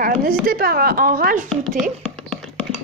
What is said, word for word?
N'hésitez pas à en rajouter.